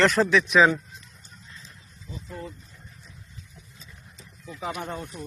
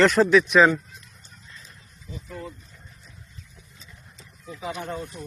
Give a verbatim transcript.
ওষুধ দিচ্ছেন? ওষুধ পোকা মারা ওষুধ।